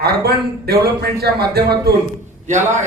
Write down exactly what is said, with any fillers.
urban डेव्हलपमेंटच्या माध्यमातून याला